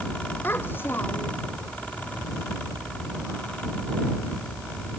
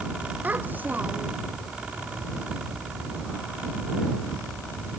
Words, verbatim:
Upside.